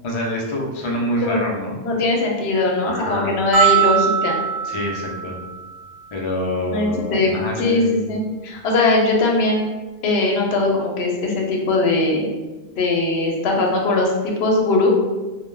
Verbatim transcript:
O sea, esto suena muy raro, ¿no? No tiene sentido, ¿no? O sea, como que no Ajá, hay lógica. sí, exacto. Pero, Este, ajá, sí, sí, sí. O sea, yo también he notado como que es ese tipo de, de estafas, ¿no? Como los tipos gurú,